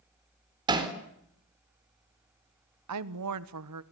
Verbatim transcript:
I mourn for her